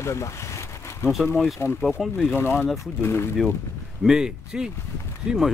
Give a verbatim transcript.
Non seulement ils se rendent pas compte, mais ils en ont rien à foutre de nos vidéos. Mais si, si, moi